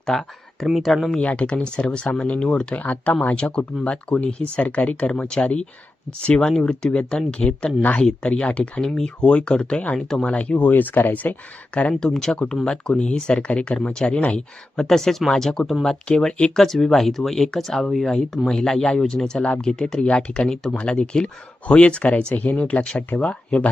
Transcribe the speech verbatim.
शकता. तर मित्रांनो, मी या ठिकाणी सर्वसामान्य निवडतोय. आता माझ्या कुटुंबात कोणीही सरकारी कर्मचारी सेवानिवृत्ती वेतन घेत नाहीत, तर या ठिकाणी मी होय करतोय आणि तुम्हालाही होयच करायचं आहे, कारण तुमच्या कुटुंबात कोणीही सरकारी कर्मचारी नाही. व तसेच माझ्या कुटुंबात केवळ एकच विवाहित व एकच अविवाहित महिला या योजनेचा लाभ घेते, तर या ठिकाणी तुम्हाला देखील होयच करायचं. हे नीट लक्षात ठेवा. हे